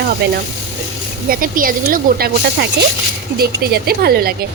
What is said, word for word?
হবে না, যাতে পেঁয়াজগুলো গোটা গোটা থাকে, দেখতে যাতে ভালো লাগে।